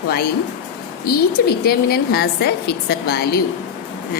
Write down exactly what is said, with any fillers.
While each determinant has a fixed value.